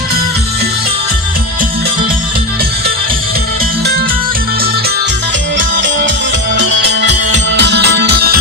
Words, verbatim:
(no speech)